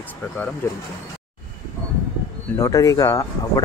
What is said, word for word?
ప్రకారం జరుగుతుంది. నోటరీగా అవ్వడం